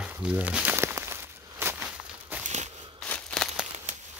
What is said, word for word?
we are